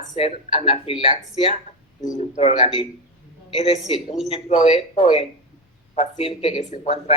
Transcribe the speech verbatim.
hacer anafilaxia en nuestro organismo. Es decir, un ejemplo de esto es un paciente que se encuentra